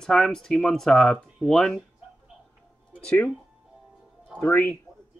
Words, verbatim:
times team on top. One, two, three,